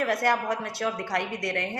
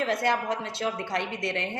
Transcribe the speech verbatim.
वैसे आप बहुत मैच्योर दिखाई भी दे रहे हैं।